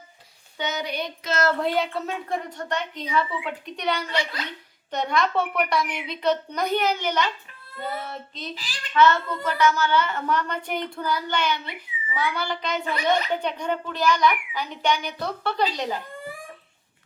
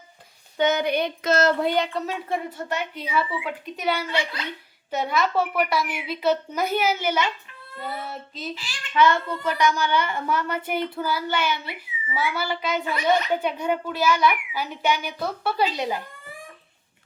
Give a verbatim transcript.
तर एक भैया कमेंट करत होता की हा पोपट कितीला आणलाय तुम्ही. तर हा पोपट आम्ही विकत नाही आणलेला, की हा पोपट आम्हाला मामाच्या इथून आणलाय आम्ही. मामाला काय झालं, त्याच्या घरापुढे आला आणि त्याने तो पकडलेला आहे.